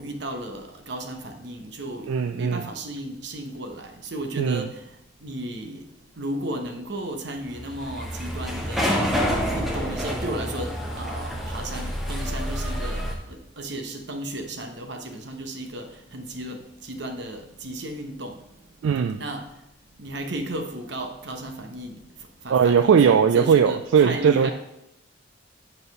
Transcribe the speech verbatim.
遇到了高山反应，就没办法适应、嗯、适应过来。所以我觉得你如果能够参与那么极端的活动的时候，对我来说，呃，爬山、登山就是一个，而且是登雪山的话，基本上就是一个很极的极端的极限运动。嗯，那你还可以克服高高山反应，反呃，也会有，也会有，所以这都。